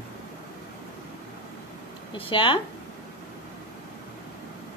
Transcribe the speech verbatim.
Isha